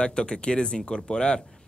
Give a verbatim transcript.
que quieres incorporar.